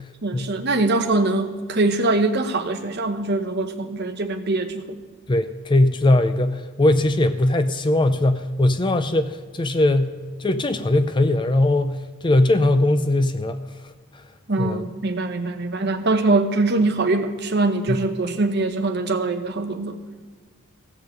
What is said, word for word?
是是，那你到时候能可以去到一个更好的学校吗？就是如果从就是这边毕业之后，对，可以去到一个，我其实也不太期望去到，我期望是就是就正常就可以了，然后这个正常的工资就行了。嗯，嗯，明白明白明白的，到时候就祝你好运吧，希望你就是博士毕业之后能找到一个好工作。